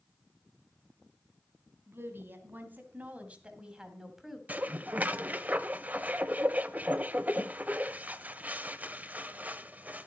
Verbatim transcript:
Gloody at once acknowledged that we had no proof.